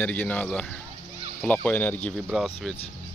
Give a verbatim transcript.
Энергии надо. Плохой энергии, выбрасывать.